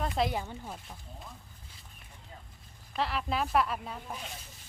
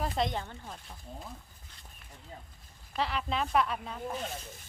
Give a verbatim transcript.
ปลาสายอย่างมันหอดป่ะถ้าอาบน้ำปลาอาบน้ำปลา